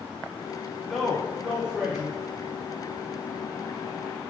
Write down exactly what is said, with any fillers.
No, no, Freddy.